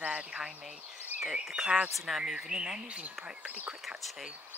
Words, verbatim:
there behind me. The, the clouds are now moving and they're moving pretty quick actually.